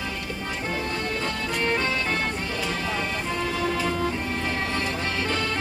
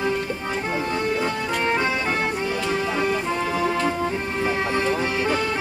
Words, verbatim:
(no speech)